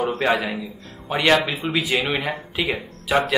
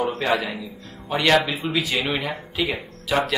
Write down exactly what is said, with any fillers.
पे आ जाएंगे और ये आप बिल्कुल भी जेन्युइन है, ठीक है। जब